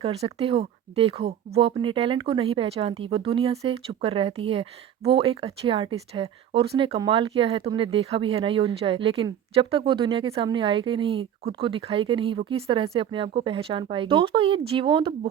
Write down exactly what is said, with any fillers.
कर सकते हो? देखो, वो अपने टैलेंट को नहीं पहचानती, वो दुनिया से छुप कर रहती है। वो एक अच्छी आर्टिस्ट है और उसने कमाल किया है, तुमने देखा भी है ना योंचाई। लेकिन जब तक वो दुनिया के सामने आएगी नहीं, खुद को दिखाएगी नहीं, वो किस तरह से अपने आप को पहचान पाएगी। दोस्तों, ये जीवंत